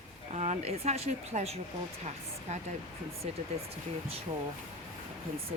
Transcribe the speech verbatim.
and it's actually a pleasurable task. I don't consider this to be a chore. I consider